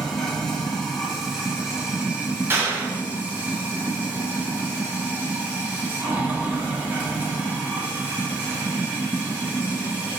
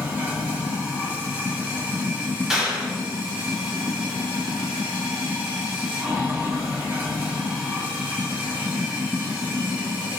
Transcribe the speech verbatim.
(no speech)